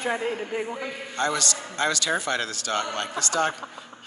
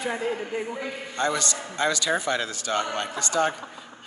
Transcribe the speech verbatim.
Try to hit a big one. I was I was terrified of this dog. I'm like, this dog